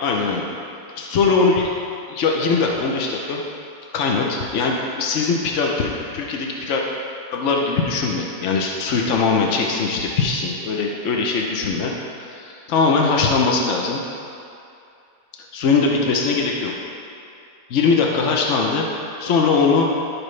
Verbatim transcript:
Aynen. Sonra onu bir yirmi dakika, on beş dakika kaynat. Yani sizin pilav, Türkiye'deki pilavlar gibi düşünme. Yani suyu tamamen çeksin işte pişsin. Öyle öyle şey düşünme. Tamamen haşlanması lazım. Suyun da bitmesine gerek yok. yirmi dakika haşlandı. Sonra onu